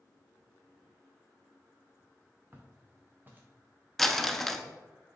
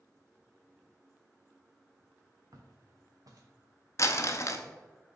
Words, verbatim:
(no speech)